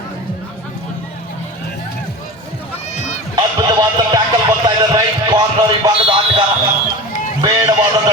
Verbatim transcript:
ಅದ್ಭುತವಾದ ಟ್ಯಾಕಲ್ ಬರ್ತಾ ಇದೆ ರೈಟ್ ಕಾರ್ನರ್ ವಿಭಾಗದ ಆಟಗಾರ ಬೇಡವಾದ